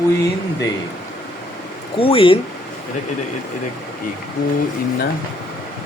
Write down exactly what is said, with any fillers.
queen দে queen এটা এটা এটা কি কুইন না